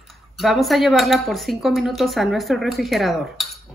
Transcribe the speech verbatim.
Vamos a llevarla por cinco minutos a nuestro refrigerador.